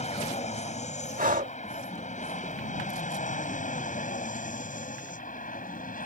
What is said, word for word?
(no speech)